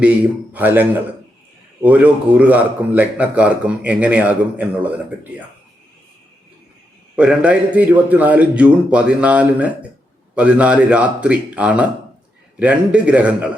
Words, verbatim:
യും ഫലങ്ങൾ ഓരോ കൂറുകാർക്കും ലഗ്നക്കാർക്കും എങ്ങനെയാകും എന്നുള്ളതിനെ പറ്റിയാണ്. ഇപ്പോൾ രണ്ടായിരത്തി ഇരുപത്തിനാല് ജൂൺ പതിനാലിന് പതിനാല് രാത്രി ആണ് രണ്ട് ഗ്രഹങ്ങൾ